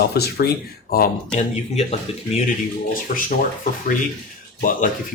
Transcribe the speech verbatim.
itself is free, um, and you can get like the community rules for Snort for free. But like if you